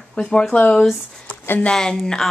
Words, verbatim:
with more clothes, and then um,